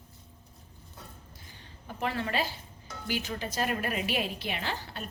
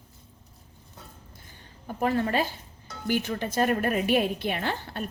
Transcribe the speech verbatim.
അപ്പോൾ നമ്മുടെ ബീട്രൂട്ട് അച്ചാർ ഇവിടെ റെഡി ആയിരിക്കുകയാണ്. അല്പം